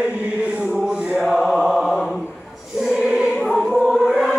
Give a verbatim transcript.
艺术家。